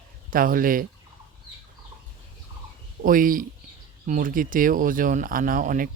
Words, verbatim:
তাহলে ওই মুরগিতে ওজন আনা অনেক